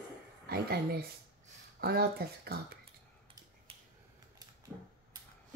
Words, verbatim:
I think I missed. Oh no, that's a copper.